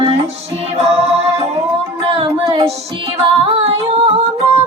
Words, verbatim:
शिवाय ओम नमः शिवाय ओम